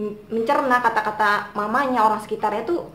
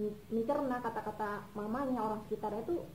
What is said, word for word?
mencerna kata-kata mamanya, orang sekitarnya tuh